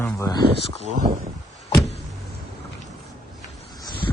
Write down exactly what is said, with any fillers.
БМВ скло.